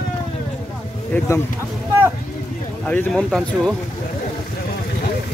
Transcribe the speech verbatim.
एकदम अब यो चाहिँ म पनि तान्छु हो